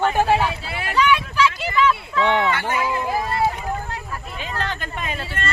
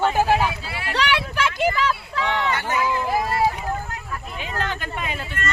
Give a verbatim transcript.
Ganpati Bappa.